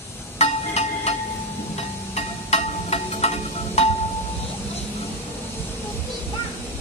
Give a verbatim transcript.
(no speech)